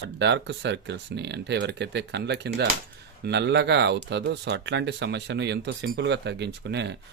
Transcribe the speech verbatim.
dark సర్కిల్స్ని, అంటే ఎవరికైతే కండ్ల కింద నల్లగా అవుతుందో సో అట్లాంటి సమస్యను ఎంతో సింపుల్గా తగ్గించుకునే